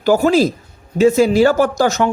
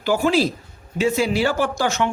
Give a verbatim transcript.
তখনই দেশের নিরাপত্তা